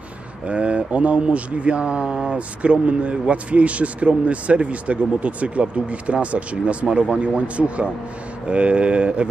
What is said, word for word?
Ona umożliwia skromny, łatwiejszy, skromny serwis tego motocykla w długich trasach, czyli nasmarowanie łańcucha,